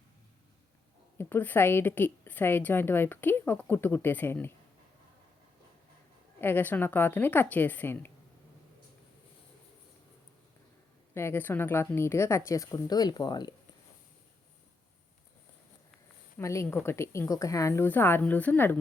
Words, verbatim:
ఇప్పుడు సైడ్కి side joint వైపుకి ఒక కుట్టు కుట్టేసేయండి. ఎగస్ట్రా ఉన్న క్లాత్ని కట్ చేసేయండి. ఎగస్ట్రా ఉన్న క్లాత్ నీట్గా కట్ చేసుకుంటూ వెళ్ళిపోవాలి. మళ్ళీ ఇంకొకటి ఇంకొక హ్యాండ్ లూజు, ఆర్మ్ లూజు, నడుము